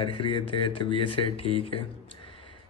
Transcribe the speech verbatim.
रही थे तबीयत से ठीक है।